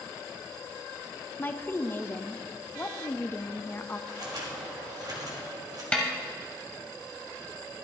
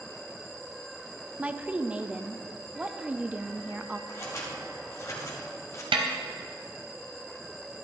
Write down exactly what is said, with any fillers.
My pretty maiden, what are you doing here all